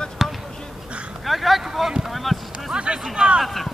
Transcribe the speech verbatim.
Graj, graj, kom on!